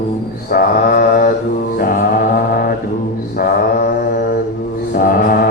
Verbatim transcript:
સાધુ સાધુ સાધુ સાધુ.